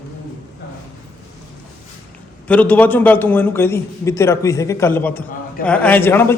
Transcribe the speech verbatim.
ਫਿਰ ਉਦੋਂ ਬਾਅਦ ਚੋਂ ਬੈਲ ਤੂੰ ਇਹਨੂੰ ਕਹਿ ਦੀ ਵੀ ਤੇਰਾ ਕੋਈ ਹੈਗੇ ਗੱਲਬਾਤ ਐ ਜੇ ਹਨਾ ਬਈ